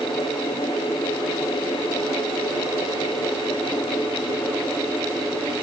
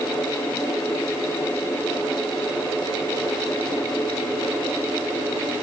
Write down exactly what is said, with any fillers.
(no speech)